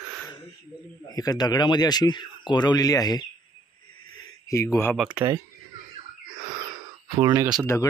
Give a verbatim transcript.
एका दगडामध्ये अशी कोरवलेली आहे ही गुहा बघताय. पूर्ण कसं दगड